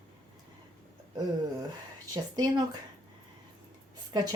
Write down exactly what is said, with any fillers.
частинок, скачати